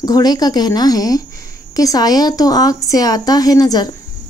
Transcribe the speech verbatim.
घोड़े का कहना है कि साया तो आँख से आता है नज़र,